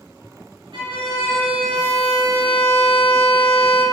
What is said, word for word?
(no speech)